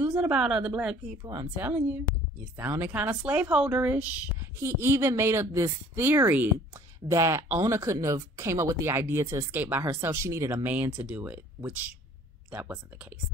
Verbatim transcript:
Using about other black people, I'm telling you, you sounded kind of slaveholder-ish. He even made up this theory that Ona couldn't have came up with the idea to escape by herself. She needed a man to do it, which that wasn't the case.